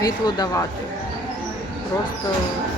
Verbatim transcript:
світло давати. Просто